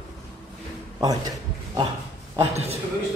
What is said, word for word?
Ay, ah, ah.